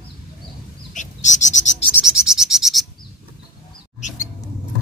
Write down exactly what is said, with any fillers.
(no speech)